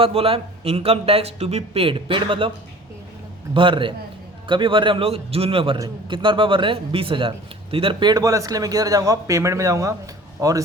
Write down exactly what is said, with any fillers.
बात बोला है income tax to be paid. Paid मतलब भर रहे। कभी भर रहे हम लोग? जून में भर रहे। कितना रुपया भर रहे हैं? बीस हज़ार। तो इधर पेड बोला, इसके लिए मैं किधर जाऊँगा? पेमेंट में जाऊँगा और